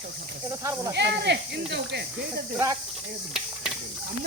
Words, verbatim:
এটা ছাড়বো না।